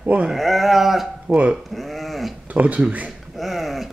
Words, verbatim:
What? What? Talk to me.